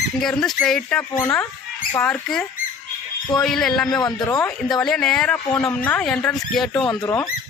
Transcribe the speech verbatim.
இங்கேருந்து ஸ்ட்ரெயிட்டாக போனால் பார்க்கு கோயில் எல்லாமே வந்துடும். இந்த வழியாக நேராக போனோம்னா என்ட்ரன்ஸ் கேட்டும் வந்துடும்.